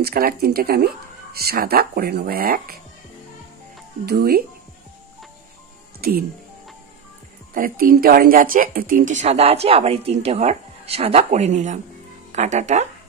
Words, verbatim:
Colour তিনটাকে আমি সাদা করে নেব। এক দুই তিন, তাহলে তিনটে অরেঞ্জ আছে, তিনটে সাদা আছে, আবার এই তিনটে ঘর সাদা করে নিলাম। কাটাটা